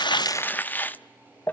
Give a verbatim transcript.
(no speech)